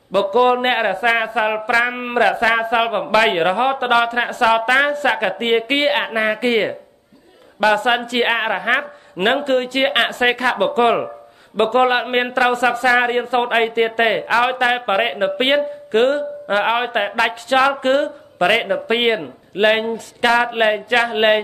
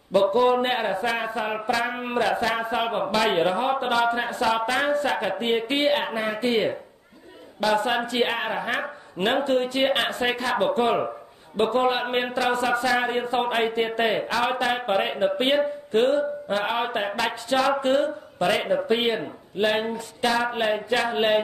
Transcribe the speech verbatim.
bậc cô nè là xa sal pram là xa sal vòng bay rồi hót tới đó thạ sao ta sa cả tia kia ạ na kia bà sân chia ạ là hát nâng cứ chia ạ xây khắp bậc cô bậc cô là miền trâu sắc xa riêng sâu ấy tiệt tệ áo tay bà rệ nợ piên cứ áo tay đạch chót cứ bà rệ nợ piên lên cát lên cha lên